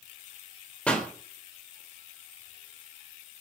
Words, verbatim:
(no speech)